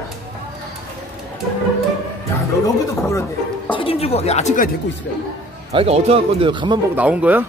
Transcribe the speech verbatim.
야, 너 여기도 그거란데 책임지고 아침까지 데리고 있으래. 아, 그러니까 어떻게 할 건데요? 간만 보고 나온 거야?